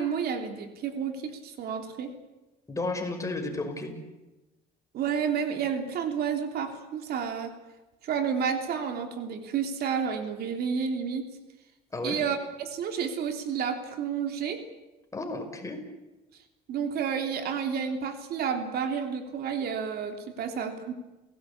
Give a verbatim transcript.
moi, il y avait des perroquets qui sont entrés. Dans la chambre d'hôtel, il y avait des perroquets. Ouais, même, il y avait plein d'oiseaux partout. Ça, tu vois, le matin, on n'entendait que ça. Genre, ils nous réveillaient limite. Ah ouais? Et, euh, et sinon, j'ai fait aussi de la plongée. Ah, ok. Donc, euh, il y a, il y a une partie, la barrière de corail, euh, qui passe à bout.